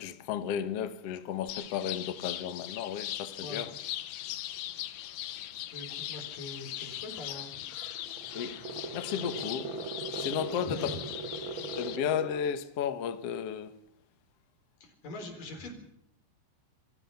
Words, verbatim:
Je prendrai une neuve, je commencerai par une d'occasion maintenant, oui, ça serait ouais. bien. Écoute, moi je te, je te le souhaite alors. Oui, merci beaucoup. Sinon toi, t'aimes bien les sports de... Mais moi j'ai fait...